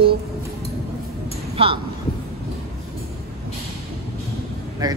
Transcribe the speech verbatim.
Pam.